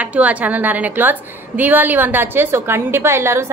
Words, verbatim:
back to our channel Narayana Clothes. Diwali vandachu, so kandipa ellarum